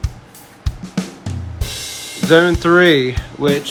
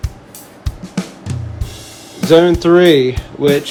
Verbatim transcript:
Zone three, which